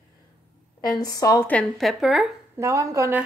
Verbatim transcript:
and salt and pepper. Now I'm gonna